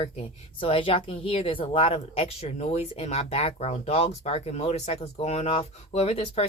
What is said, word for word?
working. So as y'all can hear, there's a lot of extra noise in my background. Dogs barking, motorcycles going off. Whoever this person